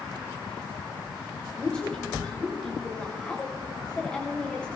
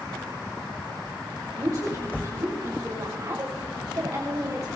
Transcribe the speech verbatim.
Would you choose to eat your life? Can anyone